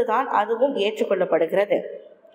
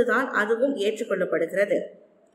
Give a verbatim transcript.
தான் அதுவும் ஏற்றுக்கொள்ளப்படுகிறது.